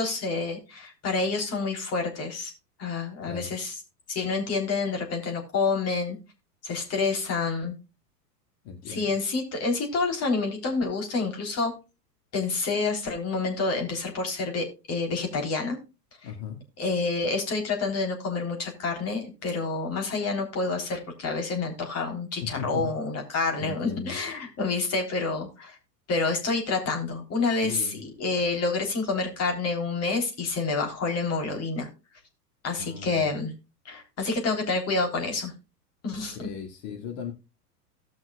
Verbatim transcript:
eh, para ellos son muy fuertes. Ah, a Claro. veces, si no entienden, de repente no comen, se estresan. Sí, Entiendo. en sí, t- en sí todos los animalitos me gustan, incluso pensé hasta algún momento de empezar por ser ve- eh, vegetariana. Ajá. Eh, estoy tratando de no comer mucha carne, pero más allá no puedo hacer porque a veces me antoja un chicharrón, una carne, un, Entiendo. ¿viste? Pero, pero estoy tratando. Una vez Sí. sí, eh, logré sin comer carne un mes y se me bajó la hemoglobina. Así Ah, que, así que tengo que tener cuidado con eso. ok, sí, yo también.